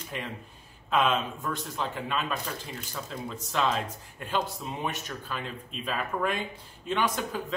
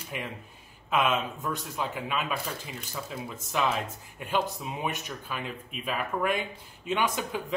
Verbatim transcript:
and um, versus like a nine by thirteen or something with sides. It helps the moisture kind of evaporate. You can also put